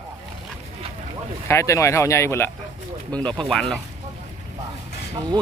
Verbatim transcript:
ขายแต่หน่อยเท่าใหญ่หมดละเบิ่งดอกผักหวานเรา